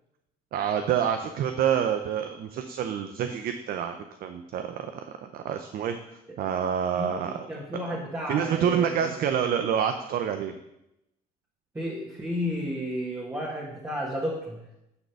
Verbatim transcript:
آه، ده على فكرة ده ده مسلسل ذكي جدا على فكرة انت. آه، اسمه ايه؟ كان في آه كان في واحد في ناس بتاع بتقول انك آه، اذكى لو لو لو قعدت تتفرج عليه. في في واحد بتاع ذا دكتور.